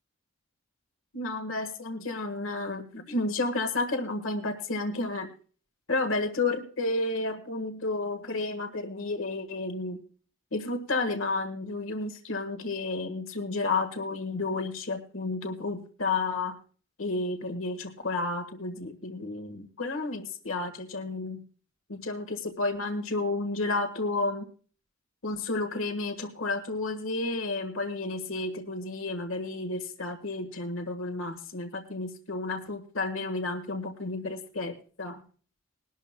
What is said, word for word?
No, beh, sì, anch'io non... Diciamo che la Sacher non fa impazzire anche a me. Però, beh, le torte, appunto, crema, per dire, e, e frutta le mangio. Io mischio anche sul gelato i dolci, appunto, frutta e, per dire, cioccolato, così. Quindi, quello non mi dispiace. Cioè, mi- diciamo che se poi mangio un gelato con solo creme cioccolatose e poi mi viene sete così e magari d'estate cioè, non è proprio il massimo. Infatti mischio una frutta, almeno mi dà anche un po' più di freschezza.